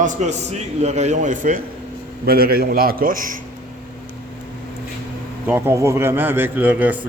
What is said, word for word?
Dans ce cas-ci, le rayon est fait. Bien, le rayon, l'encoche. Donc, on va vraiment avec le reflet.